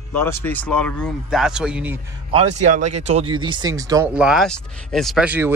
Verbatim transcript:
A lot of space, a lot of room. That's what you need. Honestly, like I told you, these things don't last, and especially with